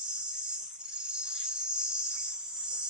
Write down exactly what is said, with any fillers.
(no speech)